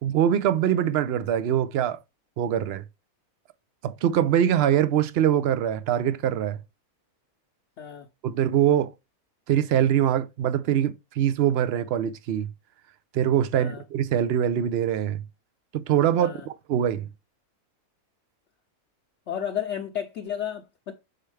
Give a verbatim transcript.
वो भी कंपनी पर डिपेंड करता है कि वो क्या वो कर रहे हैं। अब तू कंपनी के हायर पोस्ट के लिए वो कर रहा है, टारगेट कर रहा है, हाँ। तो तेरे को वो तेरी सैलरी वहाँ मतलब तेरी फीस वो भर रहे हैं कॉलेज की, तेरे को उस टाइम हाँ। तेरी सैलरी वैलरी भी दे रहे हैं, तो थोड़ा बहुत हाँ। होगा ही। और अगर एम टेक की जगह मत-